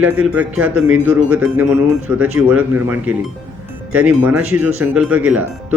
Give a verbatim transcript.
जिल्ह्यातील प्रख्यात मेंदुरोग तज्ज्ञ म्हणून स्वतःची ओळख निर्माण केली. त्यांनी मनाशी जो संकल्प केला तो